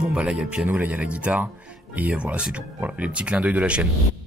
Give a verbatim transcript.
Bon bah là il y a le piano, là il y a la guitare, et voilà c'est tout. Voilà, les petits clins d'œil de la chaîne.